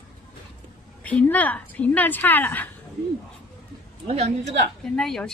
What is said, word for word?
平乐，平乐菜了。嗯，我想吃这个。平乐有。